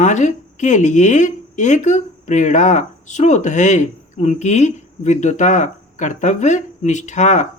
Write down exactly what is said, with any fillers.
समाज के लिए एक प्रेरणा स्रोत है। उनकी विद्वता, कर्तव्य निष्ठा